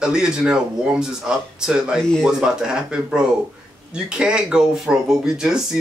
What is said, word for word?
Aaliyah Janelle warms us up to like yeah. what's about to happen, bro. You can't go from what we just see